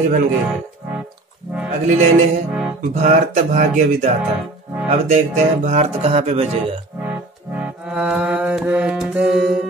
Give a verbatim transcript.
बन गई है। अगली लाइनें हैं भारत भाग्य विधाता। अब देखते हैं भारत कहाँ पे बजेगा। भारत